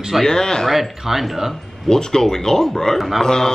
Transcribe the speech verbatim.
Looks like yeah. bread, kinda. What's going on, bro? And that uh,